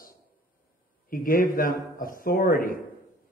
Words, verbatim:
He gave them authority